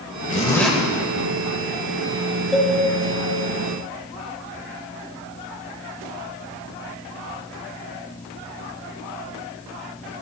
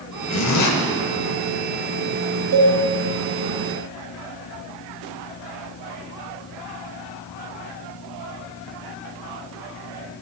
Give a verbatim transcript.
(no speech)